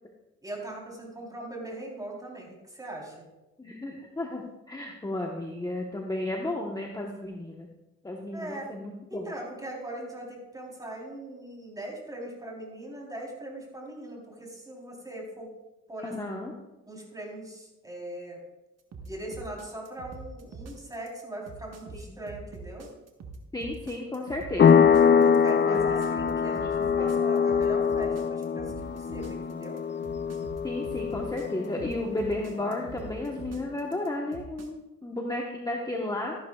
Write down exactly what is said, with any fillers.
Eu tava pensando em comprar um bebê reborn também. O que que você acha? Uma amiga também é bom, né, para as meninas. Para as meninas é É. muito Então, bom. é porque agora a gente vai ter que pensar em em dez prêmios para menina, dez prêmios para menino, porque se você for pôr assim, Aham. uns prêmios é, direcionados só para um, um sexo, vai ficar muito estranho, entendeu? Sim, sim, com certeza. Eu quero fazer assim, que a gente faça a melhor festa com os preços possível, entendeu? Sim, sim, com certeza. E o bebê reborn também as meninas vão adorar, né? Um um bonequinho daquele lá.